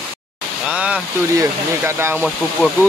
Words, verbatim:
Ah, tu dia. Ni kadang mas sepupu aku